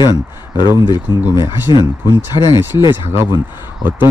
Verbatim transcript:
과연 여러분들이 궁금해 하시는 본 차량의 실내 작업은 어떤